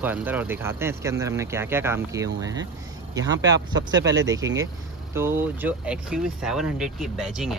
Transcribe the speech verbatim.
तो अंदर और दिखाते हैं इसके अंदर हमने क्या क्या काम किए हुए हैं। यहाँ पे आप सबसे पहले देखेंगे तो जो x you V seven hundred की बैजिंग है